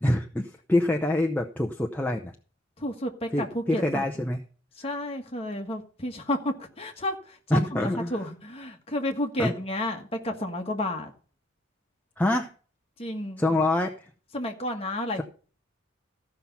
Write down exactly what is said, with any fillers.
พี่เคยได้แบบถูกสุดเท่าไหร่นะถูกสุดไปพี่กับภูพี่เคยเก็ตสองได้ใช่ไหมใช่เคยเพราะพี่ชอบชอบชอบของราคาถูกเคยไปภูเก็ตอย่างเงี้ยไปกับสองร้อยกว่าบาทฮะจริงสองร้อยสมัยก่อนนะหลาย